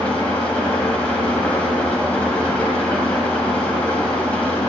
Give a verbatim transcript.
(no speech)